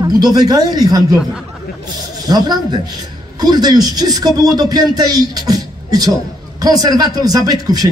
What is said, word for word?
budowę galerii handlowej. Naprawdę. Kurde, już wszystko było dopięte i... I co? Konserwator zabytków się